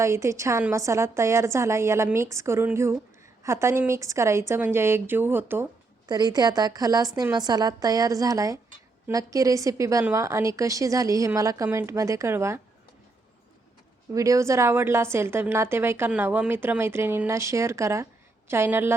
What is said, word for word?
इथे छान मसाला तयार झाला. याला मिक्स करून घेऊ. हाताने मिक्स करायचं म्हणजे एकजीव होतो. तर इथे आता खलासने मसाला तयार झाला आहे. नक्की रेसिपी बनवा आणि कशी झाली हे मला कमेंटमध्ये कळवा. व्हिडिओ जर आवडला असेल तर नातेवाईकांना व मित्रमैत्रिणींना शेअर करा. चॅनलला